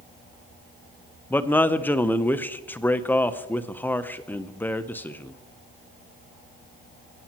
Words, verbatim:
But neither gentleman wished to break off with a harsh and bare decision.